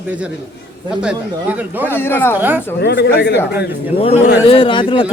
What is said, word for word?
ಬೇಜಾರಿಲ್ಲ.